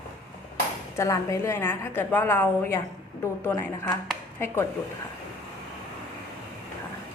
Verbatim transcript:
จะรันไปเรื่อยนะถ้าเกิดว่าเราอยากดูตัวไหนนะคะให้กดหยุดค่ะ